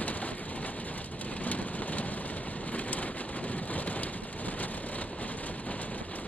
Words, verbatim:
(no speech)